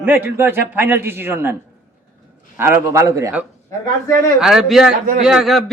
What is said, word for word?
মেটুল কইছে final decision নেন আর ভালো করে আরে বিয়া বিয়া